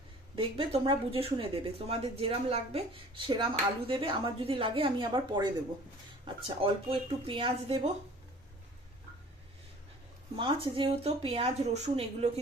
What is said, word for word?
দেখবে তোমরা বুঝে শুনে দেবে, তোমাদের যেরাম লাগবে সেরাম আলু দেবে, আমার যদি লাগে আমি আবার পরে দেব। আচ্ছা, অল্প একটু পেঁয়াজ দেব। মাছ যেহেতু পেঁয়াজ রসুন এগুলো